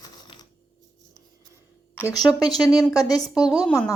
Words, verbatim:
Якщо печенинка десь поломана,